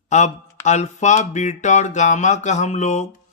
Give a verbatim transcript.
अब alpha, beta और gamma का हम लोग